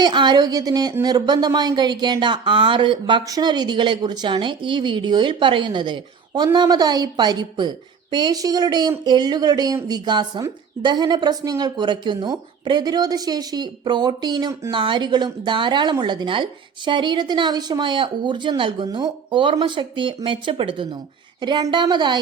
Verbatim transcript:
ആരോഗ്യത്തിന് നിർബന്ധമായും കഴിക്കേണ്ട ആറ് ഭക്ഷണ രീതികളെ കുറിച്ചാണ് ഈ വീഡിയോയിൽ പറയുന്നത്. ഒന്നാമതായി പരിപ്പ്. പേശികളുടെയും എല്ലുകളുടെയും വികാസം, ദഹന പ്രശ്നങ്ങൾ കുറയ്ക്കുന്നു. പ്രതിരോധശേഷി, പ്രോട്ടീനും നാരുകളും ധാരാളമുള്ളതിനാൽ ശരീരത്തിനാവശ്യമായ ഊർജം നൽകുന്നു. ഓർമ്മശക്തി മെച്ചപ്പെടുത്തുന്നു. രണ്ടാമതായി